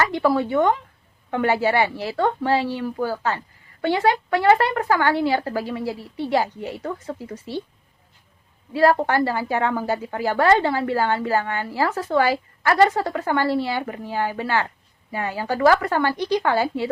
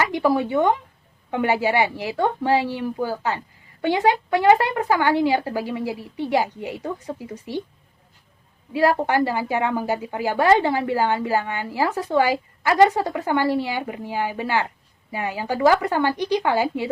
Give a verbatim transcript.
di penghujung pembelajaran, yaitu menyimpulkan. Penyelesaian, penyelesaian persamaan linear terbagi menjadi tiga, yaitu substitusi. Dilakukan dengan cara mengganti variabel dengan bilangan-bilangan yang sesuai agar suatu persamaan linear bernilai benar. Nah, yang kedua persamaan ekivalen, yaitu